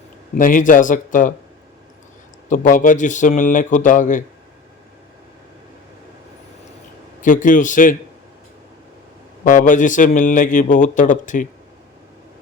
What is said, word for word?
नहीं जा सकता तो बाबा जी उससे मिलने खुद आ गए, क्योंकि उसे बाबा जी से मिलने की बहुत तड़प थी।